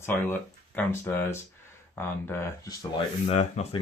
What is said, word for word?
toilet downstairs, and uh, just a light in there, nothing